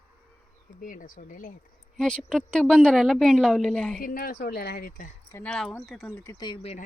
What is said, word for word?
Bend सोडलेले आहेत. हे असे प्रत्येक बंधाऱ्याला बेंड लावलेले आहे. तीन नळ सोडलेले आहेत तिथं. त्या नळावरून तिथून तिथे एक बेंड आहे.